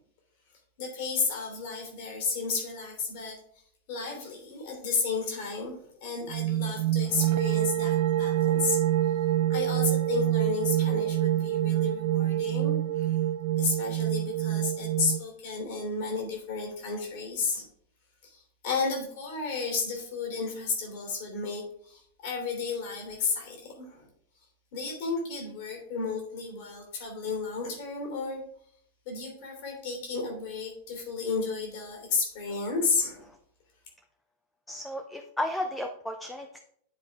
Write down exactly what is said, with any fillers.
The pace of life there seems relaxed but lively at the same time, and I'd love to experience that balance. I also think learning Spanish would be really rewarding, especially because it's spoken in many different countries. And of course, the food and festivals would make everyday life exciting. Do you think you'd work remotely while traveling long term, or would you prefer taking a break to fully enjoy the experience? So, if I had the opportunity,